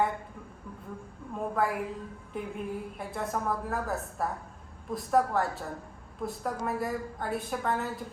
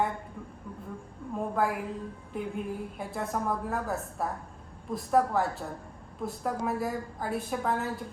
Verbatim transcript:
mobile T V ह्याच्यासमोर न बसता पुस्तक वाचन, पुस्तक म्हणजे अडीचशे पानांची